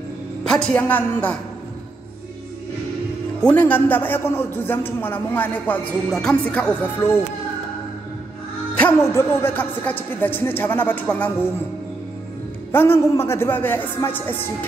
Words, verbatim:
Party yang anda. Une nga nnḓa vha ya kona u dzudza muthu muṅwe na muṅwe ane kwa dzula kha musi kha overflow. Ṱhaṅwe u dovhe u vhe kha musi kha tshipiḓa tshine tsha vha na vhathu vha nga ngomu. Vha nga ngomu vha nga ḓi vha vhea as much as you